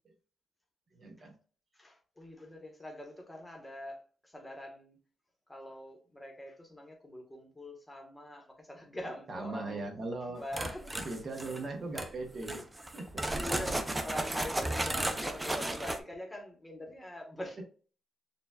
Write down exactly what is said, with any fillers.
Tanyakan. Oh iya benar ya, seragam itu karena ada kesadaran kalau mereka itu senangnya kumpul-kumpul sama pakai seragam. Sama oh, ya, kalau beda zona itu nggak pede. Orang hari ini kan mindernya ber